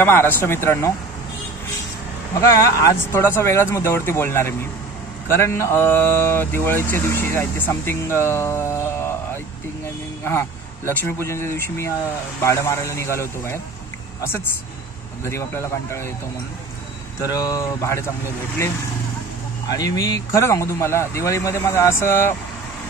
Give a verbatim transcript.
महाराष्ट्र मित्रांनो, बघा आज थोडासा वेगळाच मुद्द्यावरती बोलणार आहे मी. कारण दिवाळीच्या दिवशी I think something I think हां लक्ष्मीपूजनच्या दिवशी मी भाडं मारायला निघालो होतो बाहेर. असंच घरी आपल्याला कंटाळा येतो म्हणून, तर भाडे चांगले भेटले. आणि मी खरं सांगू तुम्हाला, दिवाळीमध्ये माझं असं